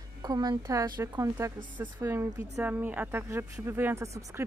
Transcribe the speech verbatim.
komentarzy, kontakt ze swoimi widzami, a także przybywająca subskrypcja.